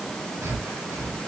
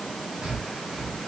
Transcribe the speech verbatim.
(no speech)